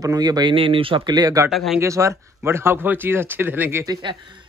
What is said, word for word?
अपन ये भाई ने न्यू शॉप के लिए गाटा खाएंगे इस बार, बट आपको चीज़ अच्छी दे देंगे, ठीक है।